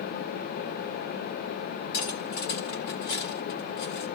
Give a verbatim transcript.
(no speech)